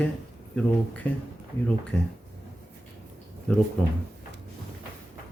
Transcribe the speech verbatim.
이렇게 이렇게 이렇게